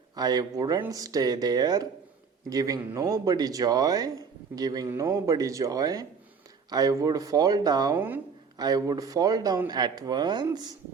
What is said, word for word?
I wouldn't stay there, giving nobody joy, giving nobody joy. I would fall down, I would fall down at once.